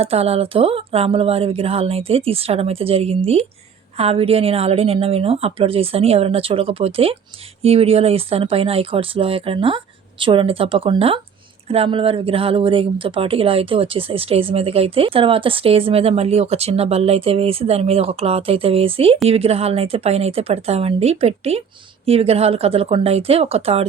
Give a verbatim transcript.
తాళాలతో రాముల వారి విగ్రహాలను అయితే తీసుకురావడం అయితే జరిగింది. ఆ వీడియో నేను ఆల్రెడీ నిన్న నేను అప్లోడ్ చేశాను. ఎవరైనా చూడకపోతే ఈ వీడియోలో ఇస్తాను, పైన ఐకార్డ్స్లో ఎక్కడన్నా చూడండి తప్పకుండా. రాముల వారి విగ్రహాలు ఊరేగింపుతో పాటు ఇలా అయితే వచ్చేసాయి స్టేజ్ మీదకి అయితే. తర్వాత స్టేజ్ మీద మళ్ళీ ఒక చిన్న బల్ల అయితే వేసి దాని మీద ఒక క్లాత్ అయితే వేసి ఈ విగ్రహాలను అయితే పైన అయితే పెడతామండి. పెట్టి ఈ విగ్రహాలు కదలకుండా అయితే ఒక తాడు